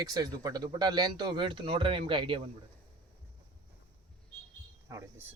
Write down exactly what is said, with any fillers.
Big size ದುಪ್ಪಟ್ಟ ದುಪ್ಪಟ್ಟ length width ನೋಡ್ರೆ ನಿಮ್ಗೆ idea ಬಂದ್ಬಿಡುತ್ತೆ ನೋಡಿ. ದಿಸ್